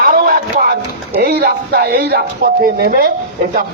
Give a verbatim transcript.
আরো একবার এই রাস্তায় এই রাজপথে নেমে এটা